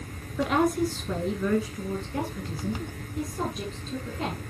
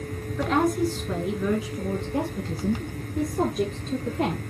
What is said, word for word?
But as his sway verged towards despotism, his subjects took offence.